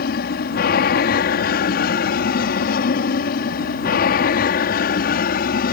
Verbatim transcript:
(no speech)